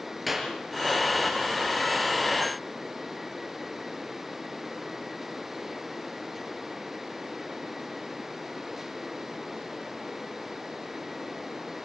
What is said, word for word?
(no speech)